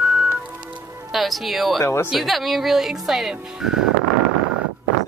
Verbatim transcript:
That was you. That was You got me really excited.